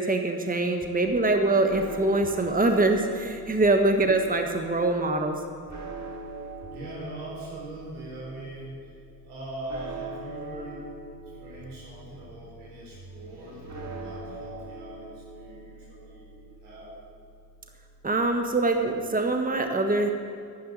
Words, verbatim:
taking change, maybe like we'll influence some others and they'll look at us like some role models. Yeah, absolutely. I mean, uh, have you ever trained something about any sport, or what healthy habits do you usually have? Um, so like some of my other